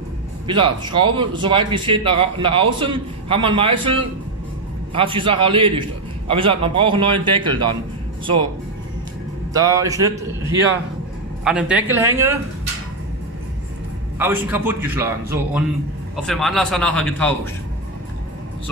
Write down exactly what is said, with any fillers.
Wie gesagt, Schraube, soweit wie es geht, nach, nach außen. Hammer und Meißel, hat sich die Sache erledigt. Aber wie gesagt, man braucht einen neuen Deckel dann. So, da ich nicht hier an dem Deckel hänge, habe ich ihn kaputt geschlagen. So, und auf dem Anlasser nachher getauscht.